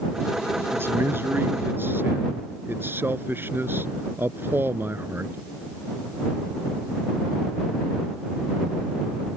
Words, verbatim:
Its misery, its sin, its selfishness appall my heart.